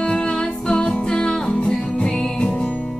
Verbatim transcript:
(no speech)